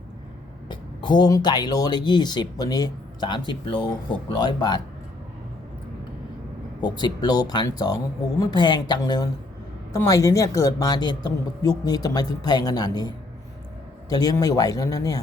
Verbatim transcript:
โครงไก่โลละยี่สิบวันนี้สามสิบโลหกร้อยบาทหกสิบโลพันสองโอ้มันแพงจังเลยทำไมเนี่ยเกิดมาเนี่ยต้องยุคนี้ทำไมถึงแพงขนาดนี้จะเลี้ยงไม่ไหวแล้วนะเนี่ย